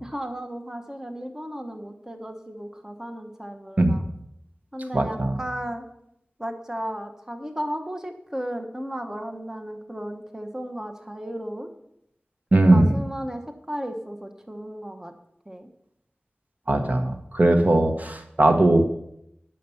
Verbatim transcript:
아, 나도 사실은 일본어는 못해가지고 가사는 잘 몰라. 음, 근데 맞아. 약간, 맞아. 자기가 하고 싶은 음악을 한다는 그런 개성과 자유로움? 그 음, 가수만의 색깔이 있어서 좋은 것 같아. 맞아. 그래서 나도